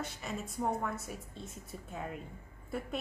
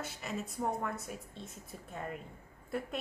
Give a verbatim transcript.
and it's small one, so it's easy to carry. Toothpaste